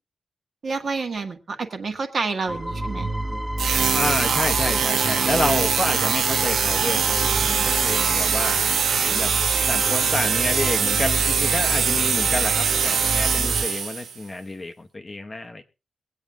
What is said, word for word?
เรียกว่ายังไง เหมือนเขาอาจจะไม่เข้าใจเรา อย่างงี้ใช่ไหม? อา ใช่ ๆ ๆ ๆ แล้วเราก็อาจจะไม่เข้าใจเขาด้วยครับ ก็คือเหมือนแบบว่า เหมือนแบบต่างคนต่างมีงานอดิเรกเหมือนกัน จริง ๆ ก็อาจจะมีเหมือนกันแหละครับ แต่แค่ไม่รู้ตัวเองว่านั่นคืองานอดิเรกของตัวเองนะ อะไร